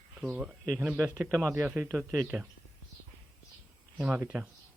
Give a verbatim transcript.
তো এখানে বেস্ট একটা মাদি আছে, এটা হচ্ছে এটা, এই মাদিটা।